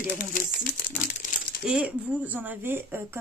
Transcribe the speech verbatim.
les ronds aussi. Hein. Et vous en avez euh, comme